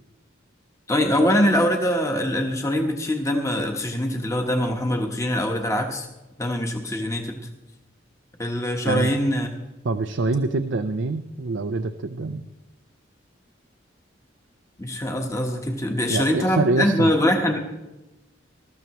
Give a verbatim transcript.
طيب اولا الاورده ال- الشرايين بتشيل دم اكسجينيتد، اللي هو دم محمل باكسجين. الاورده العكس، دم مش اكسجينيتد. تمام. الشرايين طب الشرايين بتبدأ منين والأوردة بتبدأ منين؟ مش قصدي قصدك إيه؟ بت- يعني الشرايين في بتلعب فرق يا بالقلب اسطى؟ رايحه.